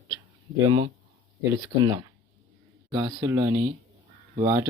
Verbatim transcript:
ఏమో తెలుసుకుందాం. గ్లాసుల్లోని వాటర్